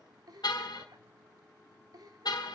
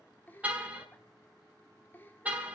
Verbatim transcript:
(no speech)